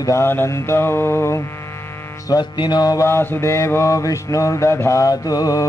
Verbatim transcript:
दानन्तो स्वस्ति नो वासुदेवो विष्णुर्दधातु।